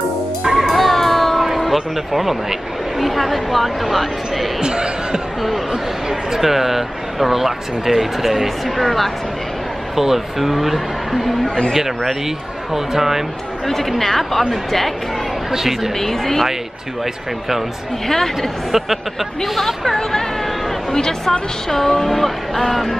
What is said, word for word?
Hello! Welcome to formal night. We haven't vlogged a lot today. It's been a, a relaxing day today. It's been a super relaxing day. Full of food mm-hmm. and getting ready all the time. Then we took a nap on the deck, which she was did. amazing. I ate two ice cream cones. Yes! We love Berlin! We just saw the show, um,